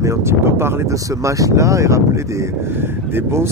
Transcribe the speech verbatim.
Mais un petit peu parler de ce match-là et rappeler des, des bons